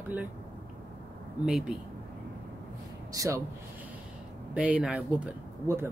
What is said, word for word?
popular? Maybe. So, Bay and I whooping, whooping.